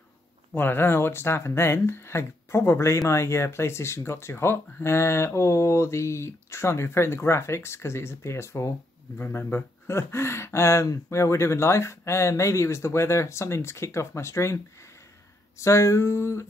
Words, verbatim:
Well, I don't know what just happened then. I, probably my uh, PlayStation got too hot, uh, or the trying to fit in the graphics because it is a P S four. Remember, um, well, we're doing live. Uh, maybe it was the weather. Something's kicked off my stream. So